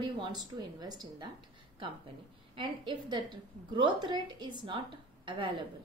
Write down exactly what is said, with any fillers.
Nobody wants to invest in that company. And if that growth rate is not available,